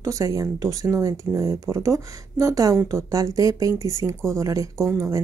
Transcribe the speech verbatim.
serían doce noventa y nueve por dos, nos da un total de veinticinco dólares con noventa.